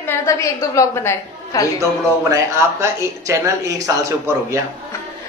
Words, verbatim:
मैंने तो अभी एक दो ब्लॉग बनाए, एक दो ब्लॉग बनाए। आपका एक चैनल एक साल से ऊपर हो गया।